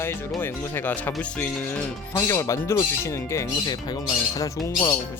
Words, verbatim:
사이즈로 앵무새가 잡을 수 있는 환경을 만들어 주시는 게 앵무새의 발광량이 가장 좋은 거라고 볼 수